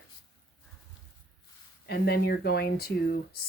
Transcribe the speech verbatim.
And then you're going to